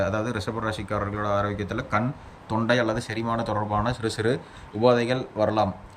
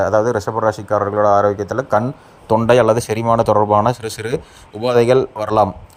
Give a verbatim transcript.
அதாவது ரிஷப ராசிக்காரர்களோட ஆரோக்கியத்தில் கண், தொண்டை அல்லது செரிமான தொடர்பான சிறு சிறு உபாதைகள் வரலாம்.